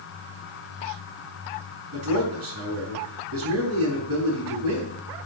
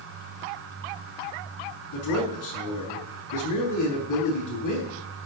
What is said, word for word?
The dryness, however, is merely an ability to win.